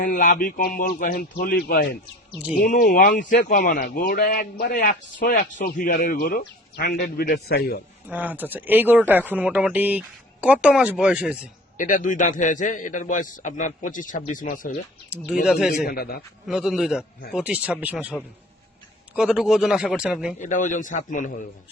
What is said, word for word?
লাভি কম্বল কহেন থলি কহেন কোন অংশে কমা না, গরুটা একবারে একশো একশো ফিগারের গরু, হান্ড্রেড বিডের সাইহল। আচ্ছা আচ্ছা, এই গরুটা এখন মোটামুটি কত মাস বয়স হয়েছে? এটা দুই দাঁত হয়েছে, এটার বয়স আপনার পঁচিশ ছাব্বিশ মাস হবে। দুই দাঁত হয়েছে, নতুন দুই দাঁত, পঁচিশ ছাব্বিশ মাস হবে। কতটুকু ওজন আশা করছেন আপনি? এটা ওজন সাত মন হবে।